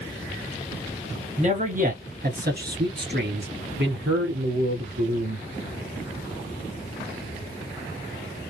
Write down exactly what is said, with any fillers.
Never yet had such sweet strains been heard in the world of gloom.